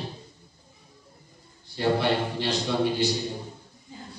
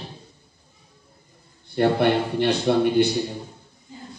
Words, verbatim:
Siapa yang punya suami di sini?